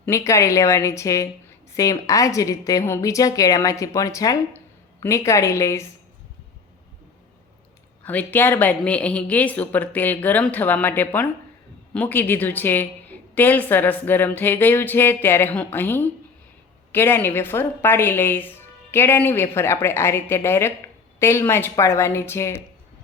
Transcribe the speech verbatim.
નીકાળી લેવાની છે। સેમ આ જ રીતે હું બીજા કેળામાંથી પણ છાલ નીકાળી લઈશ। હવે ત્યારબાદ મેં અહીં ગેસ ઉપર તેલ ગરમ થવા માટે પણ મૂકી દીધું છે। તેલ સરસ ગરમ થઈ ગયું છે ત્યારે હું અહીં કેળાની વેફર પાડી લઈશ। કેળાની વેફર આપણે આ રીતે ડાયરેક્ટ તેલમાં જ પાડવાની છે।